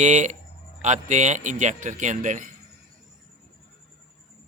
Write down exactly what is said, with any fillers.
ये आते हैं इंजेक्टर के अंदर।